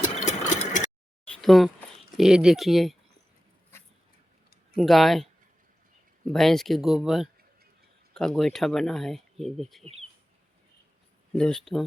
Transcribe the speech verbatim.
तो ये देखिए गाय भैंस के गोबर का गोईठा बना है, ये देखिए दोस्तों।